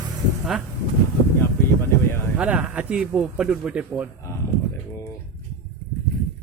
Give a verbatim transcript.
Ha? Ya pergi pandai bayar. Ana, aci pun pedut boleh telefon. Ah, boleh.